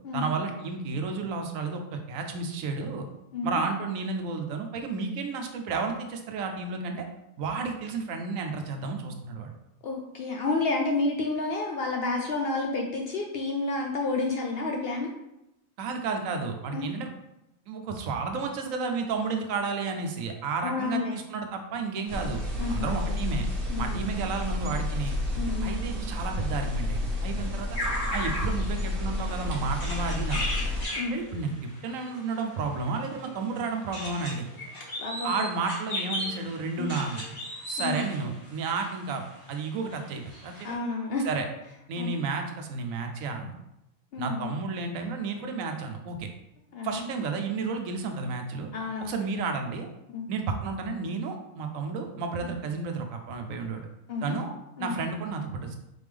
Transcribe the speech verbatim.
తన హ్మ్. వల్ల టీమ్‌కి ఏ రోజు లాస్ రాలేదు. ఒక్క క్యాచ్ మిస్ చేయడు. మరి హుహు. అలాంటోడిని నేనెందుకు వదులుతాను? పైగా మీకేంటి నష్టం? ఇప్పుడు ఎవరిని తెచ్చేస్తారు ఆ టీమ్‌లోకి అంటే, వాడికి తెలిసిన ఫ్రెండ్‌ని ఎంటర్ చేద్దామని చూస్తున్నాడు వాడు. ఓకే. అవునులే. అంటే మీ టీమ్‌లోనే వాళ్ళ బ్యాచ్‌లో ఉన్న వాళ్ళని పెట్టించి టీమ్‌లో అంతా ఓడించాలనా వాడి ప్లాను? కాదు, కాదు, కాదు. ఆ! వాడికేంటంటే ఒక స్వార్థం వచ్చేసి కదా! మీ తమ్ముడెందుకు ఆడాలి అనేసి. ఆ రకంగా అవునవునులే. తీసుకున్నాడు తప్ప ఇంకేం కాదు. హుహు. అందరం ఒక టీమే. మా హ్మ్. టీమే గెలాలనుంది వాడికిని. హ్మ్. అయితే ఇది చాలా పెద్ద ఆర్గ్యుమెంట్ అయింది. అయిపోయిన తర్వాత ఆ! ఎప్పుడు నువ్వే కెప్టెన్ ఉంటావు కదా! నా మాట వినవా అది ఇది అన్నాడు. హ్మ్. ఇప్పుడు నేను కెప్టెన్ ఉండడం ప్రాబ్లమా? లేదా మా తమ్ముడు రావడం ప్రాబ్లమా అని అడిగాను. అబ్బబ్బా! ఆడు మాటల్లో ఏమనేసాడు రెండు నాలుగు సరే హ్మ్. నేను నాకింకా అది ఇగోకి టచ్ అయిపోయింది. టచ్ అయిపోయి అవునవును. సరే నేను ఈ హ్మ్. మ్యాచ్‌కి అసలు నేను మ్యాచే ఆడను. నా హుహు. తమ్ముడు లేని టైంలో నేను కూడా మ్యాచ్ ఆడను. ఓకే. ఆ! ఫస్ట్ టైమ్ కదా! ఇన్ని రోజులు గెలిసాం కదా! మ్యాచ్‌లు. ఒకసారి అవునవును. మీరు ఆడండి. హ్మ్. నేను పక్కన ఉంటానని నేను, మా తమ్ముడు, మా బ్రదర్ కజిన్ బ్రదర్ ఒక అబ్బాయి ఉండేవాడు. హుహు. తను, నా హ్మ్. ఫ్రెండ్ కూడా నాతో పాటు